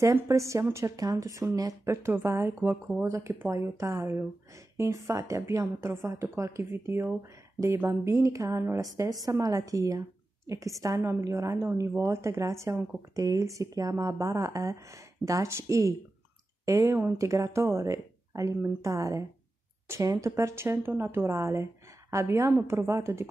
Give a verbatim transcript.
Sempre stiamo cercando sul net per trovare qualcosa che può aiutarlo. E infatti abbiamo trovato qualche video dei bambini che hanno la stessa malattia e che stanno migliorando ogni volta grazie a un cocktail, si chiama Bara Dutch E. È un integratore alimentare cento per cento naturale. Abbiamo provato di